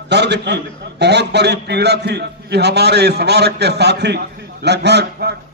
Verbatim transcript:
दर्द की बहुत बड़ी पीड़ा थी कि हमारे स्मारक के साथी लगभग